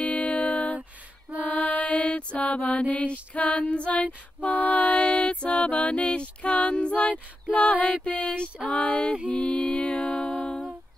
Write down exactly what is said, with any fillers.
Weil's aber nicht kann sein, weil's aber nicht kann sein, bleib ich all hier.